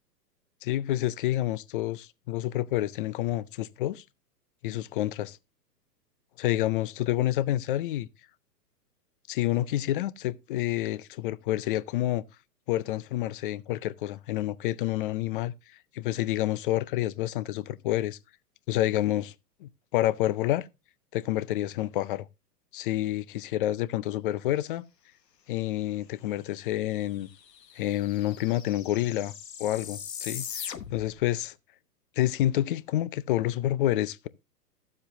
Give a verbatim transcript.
Sí, pues es que digamos, todos los superpoderes tienen como sus pros y sus contras. O sea, digamos, tú te pones a pensar y si uno quisiera, se- eh, el superpoder sería como poder transformarse en cualquier cosa, en un objeto, en un animal, y pues ahí digamos, tú abarcarías bastantes superpoderes. O sea, digamos, para poder volar, te convertirías en un pájaro. Si quisieras de pronto super fuerza, eh, te conviertes en, en un primate, en un gorila o algo, ¿sí? Entonces, pues, te siento que como que todos los superpoderes